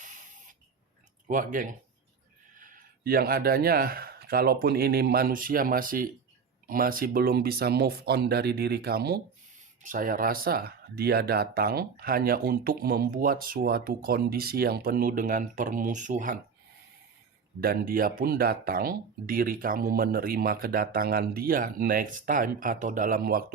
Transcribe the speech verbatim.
Wah geng, yang adanya kalaupun ini manusia masih masih belum bisa move on dari diri kamu, saya rasa dia datang hanya untuk membuat suatu kondisi yang penuh dengan permusuhan. Dan dia pun datang, diri kamu menerima kedatangan dia next time atau dalam waktu